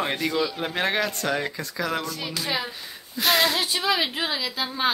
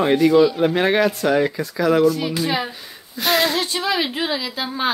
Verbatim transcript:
No, io dico, la mia ragazza è cascata col sì, mondo. Cioè, se ci vai vi giuro che ti ammazzo.